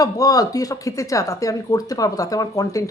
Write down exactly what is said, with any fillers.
বল তুই এসব খেতে চা, তাতে আমি করতে পারবো, তাতে আমার কন্টেন্ট